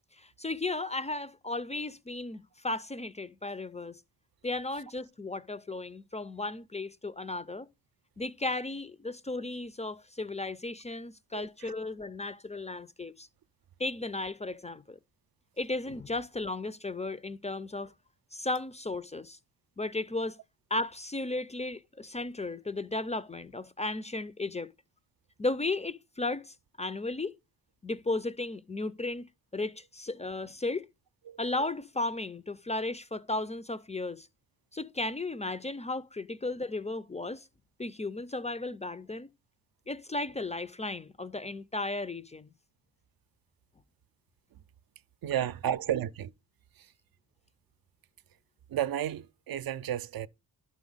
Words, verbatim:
So here I have always been fascinated by rivers. They are not just water flowing from one place to another. They carry the stories of civilizations, cultures, and natural landscapes. Take the Nile, for example. It isn't just the longest river in terms of some sources, but it was absolutely central to the development of ancient Egypt. The way it floods annually, depositing nutrient rich uh, silt, allowed farming to flourish for thousands of years. So, can you imagine how critical the river was to human survival back then? It's like the lifeline of the entire region. Yeah, absolutely. The Nile isn't just a